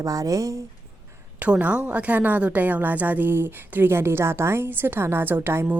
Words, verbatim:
ပါတယ်ထို့နောက်အခမ်းအနားသို့တက်ရောက်လာကြသည့်တရီကန်ဒေတာတိုင်းစစ်ဌာနချုပ်တိုင်းမှ